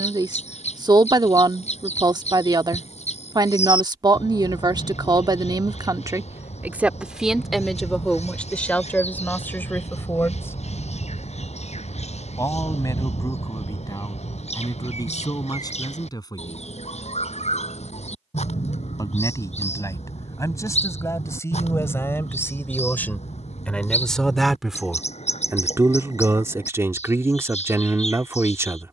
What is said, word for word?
These, sold by the one, repulsed by the other, finding not a spot in the universe to call by the name of country, except the faint image of a home which the shelter of his master's roof affords. All Meadowbrook will be down, and it will be so much pleasanter for you. Nettie in delight. I'm just as glad to see you as I am to see the ocean, and I never saw that before. And the two little girls exchanged greetings of genuine love for each other.